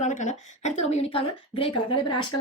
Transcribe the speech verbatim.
colour அடுத்து ரொம்ப யூனிக்கான கிரே கலர், நிறைய பேர் ஆஷ் கலர்